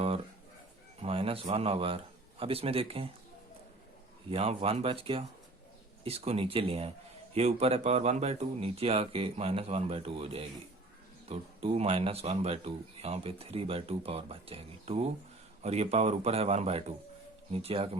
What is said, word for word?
और minus one over, अब इसमें देखें यहाँ वन बच गया, इसको नीचे ले आए, ये ऊपर है पावर वन बाई टू, नीचे आके माइनस वन बाई टू हो जाएगी, तो to minus one by two, यहाँ पे थ्री बाई टू पावर बच जाएगी, टू और ये पावर ऊपर है वन बाई टू, नीचे आके